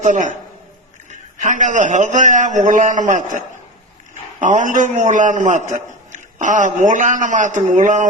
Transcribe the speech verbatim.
ಹಂಗದ ಹೃದಯ ಮೂಲಾನ ಮಾತು, ಅವಂದು ಮೂಲಾನ ಮಾತು. ಆ ಮೂಲಾನ ಮಾತು ಮೂಲ